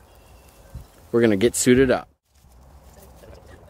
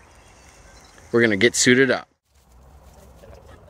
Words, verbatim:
We're gonna get suited up.